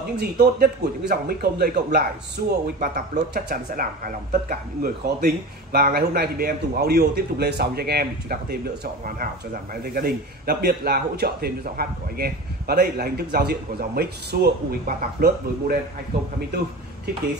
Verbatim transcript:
Những gì tốt nhất của những cái dòng mic không dây cộng lại, Shure u ích ba tám Plus chắc chắn sẽ làm hài lòng tất cả những người khó tính. Và ngày hôm nay thì bên em Tùng Audio tiếp tục lên sóng cho anh em để chúng ta có thêm lựa chọn hoàn hảo cho dàn máy thanh gia đình, đặc biệt là hỗ trợ thêm cho giọng hát của anh em. Và đây là hình thức giao diện của dòng mic Shure u ích ba tám Plus với model hai không hai tư, thiết kế